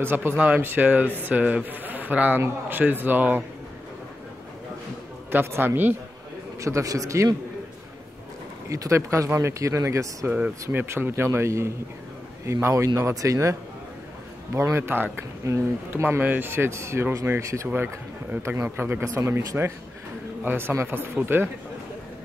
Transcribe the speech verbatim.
Zapoznałem się z franczyzodawcami przede wszystkim i tutaj pokażę wam, jaki rynek jest w sumie przeludniony i, i mało innowacyjny. Bo mamy tak, tu mamy sieć różnych sieciówek tak naprawdę gastronomicznych, ale same fast foody.